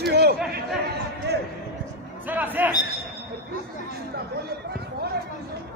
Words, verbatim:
zero a zero.